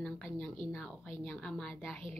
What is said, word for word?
ng kanyang ina o kanyang ama dahil